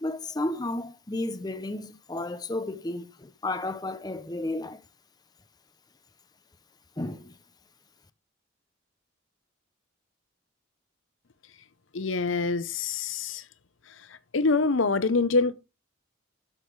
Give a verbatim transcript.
But somehow these buildings also became part of our everyday life. Yes. You know, modern Indian